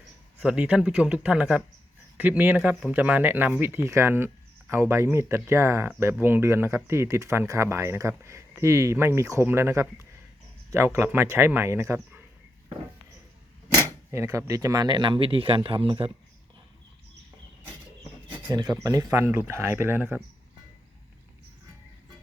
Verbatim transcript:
สวัสดีท่านผู้ชมทุกท่านนะครับคลิปนี้นะครับผมจะมาแนะนำวิธีการเอาใบมีดตัดหญ้าแบบวงเดือนนะครับที่ติดฟันคาบ่ายนะครับที่ไม่มีคมแล้วนะครับจะเอากลับมาใช้ใหม่นะครับนี่นะครับเดี๋ยวจะมาแนะนำวิธีการทำนะครับนี่นะครับอันนี้ฟันหลุดหายไปแล้วนะครับ